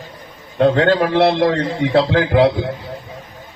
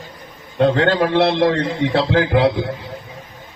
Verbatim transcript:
వేరే మండలాల్లో ఈ కంప్లైంట్ రాదు.